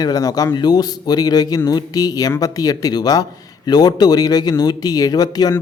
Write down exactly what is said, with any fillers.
വില നോക്കാം. ലൂസ് ഒരു കിലോയ്ക്ക് നൂറ്റി എൺപത്തി എട്ട് രൂപ, ലോട്ട് ഒരു കിലോയ്ക്ക് നൂറ്റി എഴുപത്തി ഒൻപത്